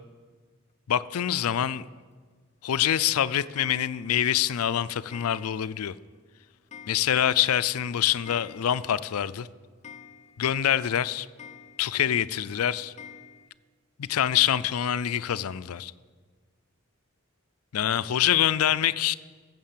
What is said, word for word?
baktığımız zaman hocaya sabretmemenin meyvesini alan takımlar da olabiliyor. Mesela Chelsea'nin başında Lampard vardı. Gönderdiler, Tuchel'i getirdiler. Bir tane Şampiyonlar Ligi kazandılar. Yani hoca göndermek